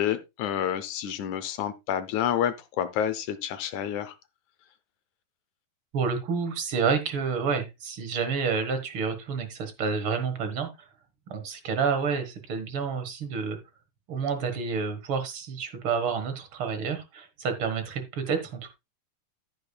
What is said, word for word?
Et heu, si je me sens pas bien, ouais, pourquoi pas essayer de chercher ailleurs. Pour le coup, c'est vrai que, ouais, si jamais, heu, là, tu y retournes et que ça se passe vraiment pas bien, dans ces cas-là, ouais, c'est peut-être bien aussi de au moins d'aller, heu, voir si tu peux pas avoir un autre travail ailleurs. Ça te permettrait peut-être, en tout